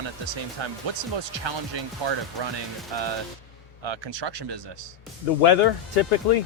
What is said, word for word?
at the same time. What's the most challenging part of running a, a construction business? The weather, typically.